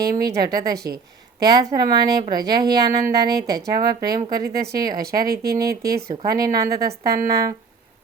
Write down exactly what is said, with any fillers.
नेहमी झटत असे. त्याचप्रमाणे प्रजाही आनंदाने त्याच्यावर प्रेम करीत असे. अशा रीतीने ते सुखाने नांदत असताना